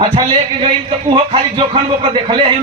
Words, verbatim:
अच्छा लेके गई तो वो खाली जोखन वो देखले